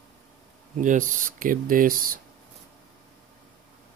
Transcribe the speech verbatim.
Just skip this.